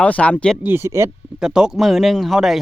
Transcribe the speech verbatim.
เอาสามเจ็ดยี่สิบเอ็ดกระตกมือหนึ่งเขาได้